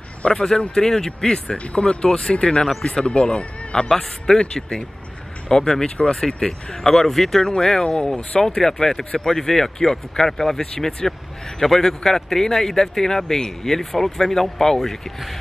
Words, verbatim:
para fazer um treino de pista. E como eu tô sem treinar na pista do bolão há bastante tempo, obviamente que eu aceitei. Agora, o Vitor não é um, só um triatleta, que você pode ver aqui, ó, que o cara, pela vestimenta, você já, já pode ver que o cara treina e deve treinar bem. E ele falou que vai me dar um pau hoje aqui.